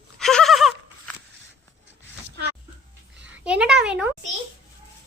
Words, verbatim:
என்னடா வேணும்?